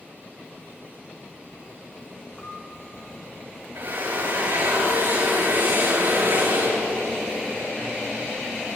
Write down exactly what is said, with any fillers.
(no speech)